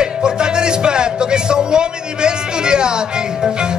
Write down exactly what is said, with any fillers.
Portate rispetto che sono uomini ben studiati.